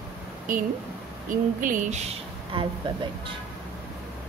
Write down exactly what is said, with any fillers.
in English alphabet.